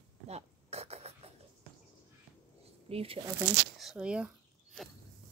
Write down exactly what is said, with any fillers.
that leave it, I think. So yeah.